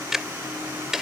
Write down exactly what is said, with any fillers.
(no speech)